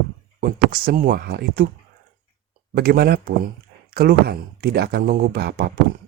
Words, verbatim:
untuk semua hal itu. Bagaimanapun, keluhan tidak akan mengubah apapun.